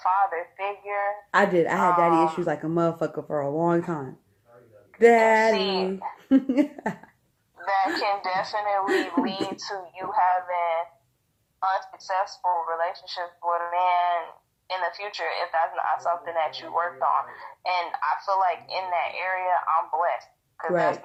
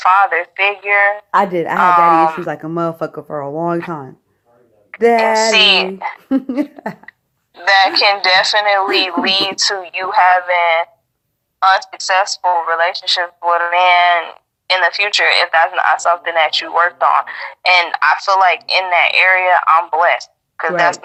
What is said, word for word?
father figure. I did. I had daddy um, issues like a motherfucker for a long time. Daddy. See, that can definitely lead to you having unsuccessful relationships with a man in the future if that's not something that you worked on. And I feel like in that area, I'm blessed because right. that's